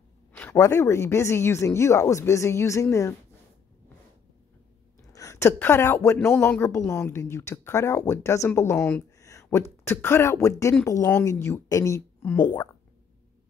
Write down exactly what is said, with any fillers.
While they were busy using you, I was busy using them. To cut out what no longer belonged in you. To cut out what doesn't belong. What, to cut out what didn't belong in you anymore.